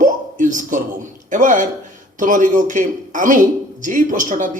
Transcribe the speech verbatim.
Use করব। এবার তোমাদিগকে আমি যেই প্রশ্নটা